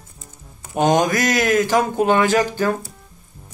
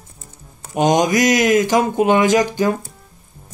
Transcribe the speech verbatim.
Abi tam kullanacaktım.